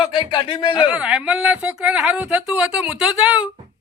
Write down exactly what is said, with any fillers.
કઈ કાઢી મેલ્યો રાયમલ ના છોકરાને સારું થતું હોય તો હું તો જાઉં